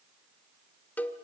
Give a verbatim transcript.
(no speech)